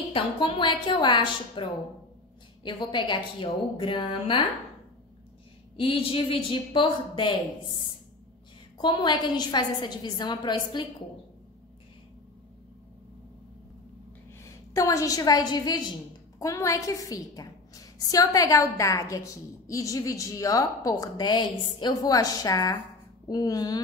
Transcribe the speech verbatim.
Então, como é que eu acho, Pro? Eu vou pegar aqui, ó, o grama e dividir por dez. Como é que a gente faz essa divisão? A Pro explicou. Então, a gente vai dividindo. Como é que fica? Se eu pegar o D A G aqui e dividir, ó, por dez, eu vou achar o um